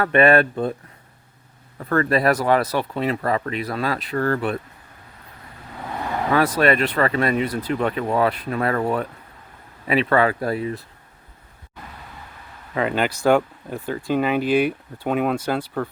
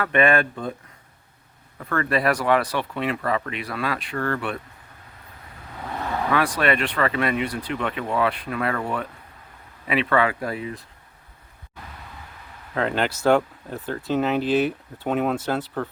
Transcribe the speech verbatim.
not bad, but I've heard that has a lot of self-cleaning properties. I'm not sure, but honestly, I just recommend using two bucket wash no matter what, any product I use. Alright, next up at thirteen ninety-eight or twenty-one cents per